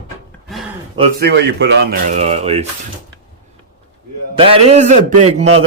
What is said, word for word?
Let's see what you put on there, though, at least. Yeah. That is a big mother.